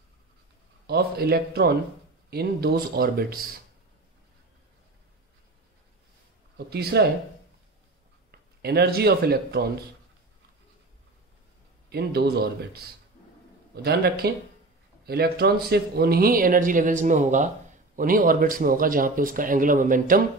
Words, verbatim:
of electron in those orbits. और तीसरा है energy of electrons in those orbits. ध्यान रखें, इलेक्ट्रॉन सिर्फ उन्हीं एनर्जी लेवल्स में होगा, उन्हीं ऑर्बिट्स में होगा जहां पे उसका एंगुलर मोमेंटम